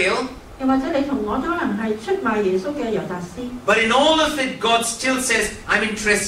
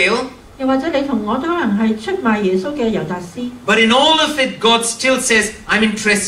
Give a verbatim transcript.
又或者你同我都可能係出賣耶穌嘅猶達斯。But in all of it, God still says, I'm interested